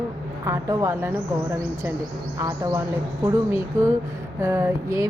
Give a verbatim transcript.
Auto వాళ్ళను గౌరవించండి. Auto వాళ్ళు ఎప్పుడు మీకు ఏ